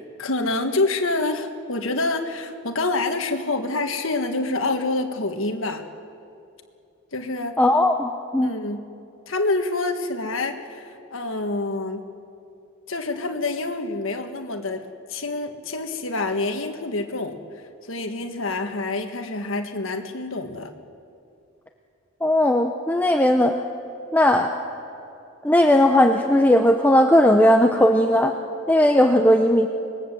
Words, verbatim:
可能就是我觉得我刚来的时候不太适应的就是澳洲的口音吧，就是哦，嗯嗯，他们说起来，嗯，就是他们的英语没有那么的清清晰吧，连音特别重，所以听起来还一开始还挺难听懂的。哦，那那边的那那边的话，你是不是也会碰到各种各样的口音啊？那边有很多移民。